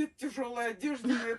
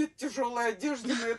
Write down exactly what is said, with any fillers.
тяжелой одежде.